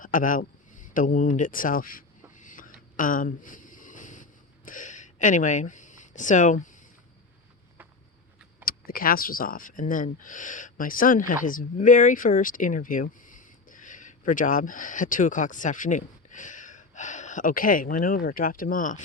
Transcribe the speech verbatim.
about the wound itself. Um, anyway, so the cast was off, and then my son had his very first interview for a job at two o'clock this afternoon. Okay, went over, dropped him off.